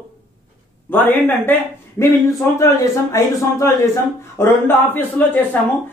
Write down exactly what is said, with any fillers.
వారు ఏంటంటే మేము ఇన్ని సంవత్సరాలు చేసాం, ఐదు సంవత్సరాలు చేసాం, రెండు ఆఫీసులో చేసాము,